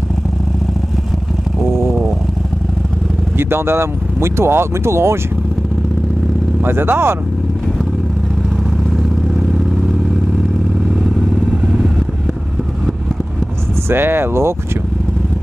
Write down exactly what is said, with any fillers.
O guidão dela é muito alto, muito longe. Mas é da hora. Cê é louco, tio.